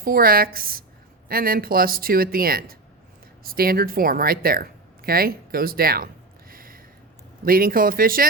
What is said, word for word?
four x, and then plus two at the end. Standard form right there. Okay, goes down. Leading coefficient,